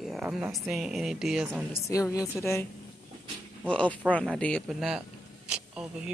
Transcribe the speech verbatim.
Yeah, I'm not seeing any deals on the cereal today. Well, up front I did, but not over here.